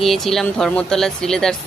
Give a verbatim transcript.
গিয়েছিলাম ধর্মতলা শ্রীলেদার্স